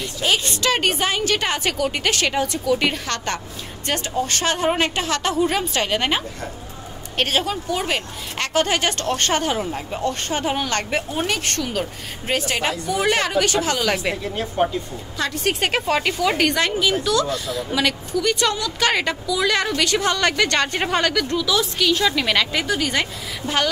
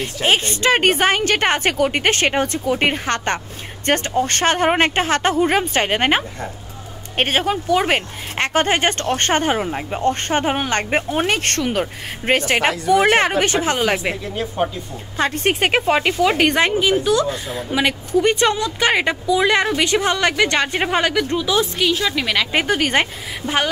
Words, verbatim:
Extra design যেটা আছে কোটিতে সেটা হচ্ছে কোটির হাতা, জাস্ট অসাধারণ একটা হাতা, হুররাম স্টাইলে, তাই না? হ্যাঁ, এটা যখন পরবেন এক কথায় জাস্ট অসাধারণ লাগবে, অসাধারণ লাগবে, অনেক সুন্দর ড্রেসটা। এটা পরলে আরো বেশি ভালো লাগবে। থার্টি সিক্স থেকে ফর্টি ফোর ডিজাইন কিন্তু মানে খুবই চমৎকার, এটা পরলে আরো বেশি ভালো লাগবে। যার যেটা ভালো লাগবে দ্রুত স্ক্রিনশট নেবেন, একটাই তো ডিজাইন ভালো